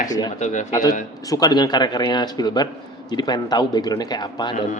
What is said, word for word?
sinematografi atau ya. Suka dengan karya-karyanya Spielberg, jadi pengen tahu backgroundnya kayak apa hmm. dan